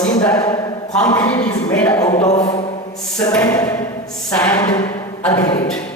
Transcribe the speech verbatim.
seen that concrete is made out of cement, sand, aggregate.